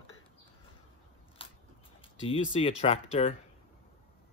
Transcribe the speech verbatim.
Do you see a tractor?